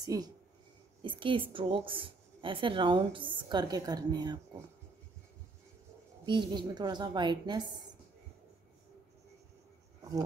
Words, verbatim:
सी इसकी स्ट्रोक्स ऐसे राउंड्स करके करने हैं आपको, बीच बीच में थोड़ा सा वाइटनेस